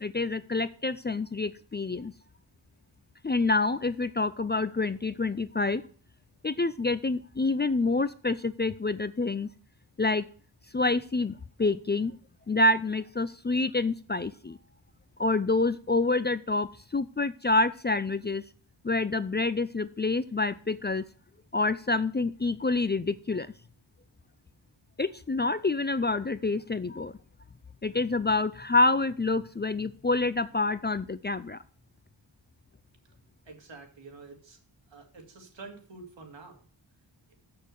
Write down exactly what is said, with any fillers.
It is a collective sensory experience. And now, if we talk about twenty twenty-five, it is getting even more specific with the things like spicy baking, that mix of sweet and spicy, or those over the top supercharged sandwiches where the bread is replaced by pickles or something equally ridiculous. It's not even about the taste anymore. It is about how it looks when you pull it apart on the camera. Exactly, you know, it's uh, it's a stunt food for now.